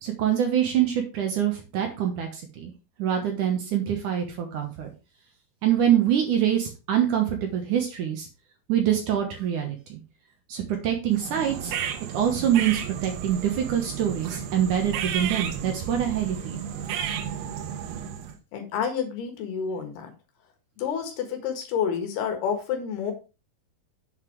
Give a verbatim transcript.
So, conservation should preserve that complexity rather than simplify it for comfort. And when we erase uncomfortable histories, we distort reality. So, protecting sites, it also means protecting difficult stories embedded within them. That's what I highly feel. And I agree to you on that. Those difficult stories are often more